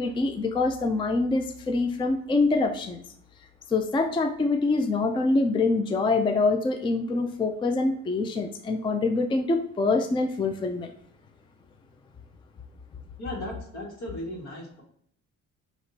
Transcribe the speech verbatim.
activity because the mind is free from interruptions. So, such activities not only bring joy but also improve focus and patience and contributing to personal fulfillment. Yeah, that's that's a very nice thought.